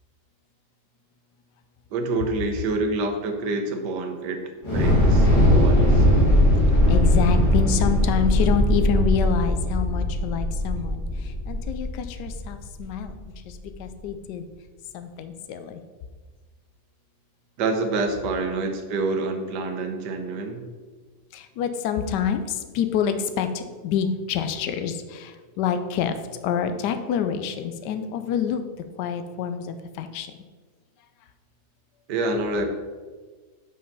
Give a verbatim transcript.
Oh, totally. Sharing laughter creates a bond. It breaks walls. Exactly. And sometimes you don't even realize how much you like someone until you catch yourself smiling just because they did something silly. That's the best part, you know, it's pure, unplanned, and genuine. But sometimes people expect big gestures like gifts or declarations and overlook the quiet forms of affection. Yeah, no, like